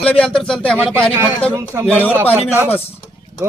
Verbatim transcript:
भी अंतर चलते हमारा पानी खत्म वेळेवर पाणी मिळा बस।